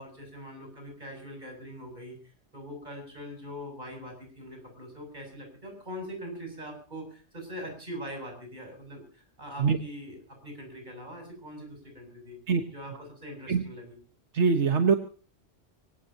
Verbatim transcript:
और जैसे मान लो कभी कैजुअल गैदरिंग हो गई, तो वो कल्चरल जो वाइब आती थी उनके कपड़ों से, वो कैसी लगती थी? और कौन-सी कंट्री से आपको सबसे अच्छी वाइब आती थी? अ, मतलब अ, मे आपकी अपनी कंट्री के अलावा ऐसी कौन-सी दूसरी कंट्री थी, जी, जो आपको सबसे इंटरेस्टिंग लगी? जी, जी, हम लोग